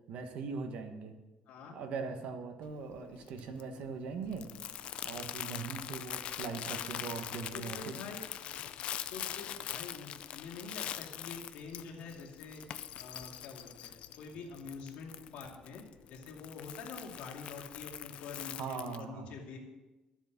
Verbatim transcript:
वैसे ही हो जाएंगे। हाँ। अगर ऐसा हुआ तो स्टेशन वैसे हो जाएंगे और वहीं से वो फ्लाई करके जो ऑब्जेक्ट तो रहते। भाई तो फिर भाई ये नहीं लगता कि ये ट्रेन जो है जैसे अ, क्या बोलते हैं कोई भी अम्यूजमेंट पार्क में जैसे वो होता है ना वो गाड़ी लौटती है ऊपर नीचे ऊपर हाँ नीचे भी